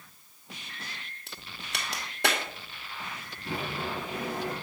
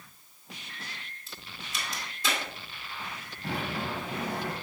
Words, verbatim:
(no speech)